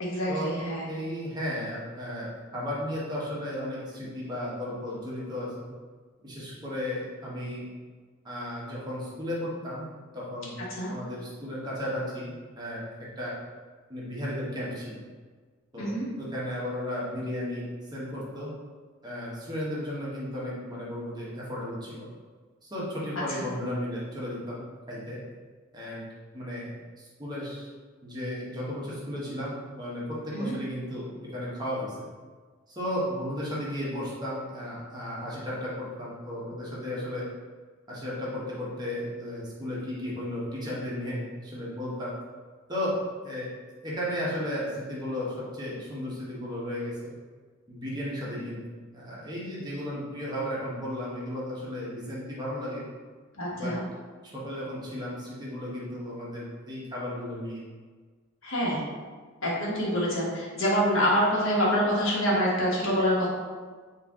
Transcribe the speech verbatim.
তো এক্সাক্টলি হ্যাঁ। এই হ্যাঁ, অ্যা খাবার নিয়ে তো আসলে অনেক স্মৃতি বা গল্প জড়িত আছে। বিশেষ করে আমি আ যখন স্কুলে পড়তাম, তখন আচ্ছা। আমাদের স্কুলের কাছাকাছি অ্যা একটা মানে বিহারিদের ক্যাম্প ছিল। তো হু, হু। ওইখানে আবার ওরা বিরিয়ানি সেল করত। অ্যা স্টুডেন্টদের জন্য কিন্তু অনেক মানে বলব যে এফোর্ডেবল ছিল। সো ছুটির পরে আচ্ছা। বন্ধুরা মিলে চলে যেতাম খাইতে। অ্যান্ড মানে স্কুলের যে যত বছর স্কুলে ছিলাম মানে প্রত্যেক হু, হু। বছরই কিন্তু এখানে খাওয়া হইছে। সো বন্ধুদের সাথে গিয়ে বসতাম, আ আ হাসি-ঠাট্টা করতাম। তো ওদের সাথে আসলে হাসি-ঠাট্টা করতে, করতে এ স্কুলে কি, কি হইলো টিচারদের নিয়ে আসলে বলতাম। তো এ এখানে আসলে স্মৃতিগুলো সবচেয়ে সুন্দর স্মৃতিগুলো রয়ে গেছে। বিরিয়ানির সাথে কিন্তু। আ এই যে যেগুলো আমি প্রিয় খাবার এখন বললাম, এগুলো তো আসলে রিসেন্টলি ভালো লাগে। আচ্ছা। বাট ছোট যখন ছিলাম স্মৃতিগুলো কিন্তু আমাদের এই খাবারগুলো নিয়ে। হ্যাঁ, একদম ঠিক বলেছেন। যেমন আমার কথায় আপনার কথা শুনে আমার একটা ছোটবেলার কথা